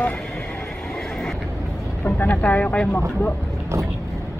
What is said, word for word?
Punta na tayo kay Macdo.